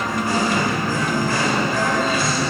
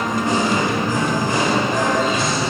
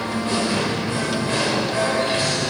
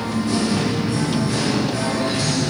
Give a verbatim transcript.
(no speech)